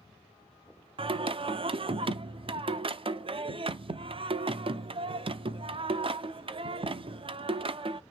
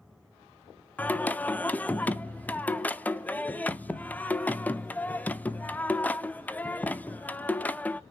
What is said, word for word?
(no speech)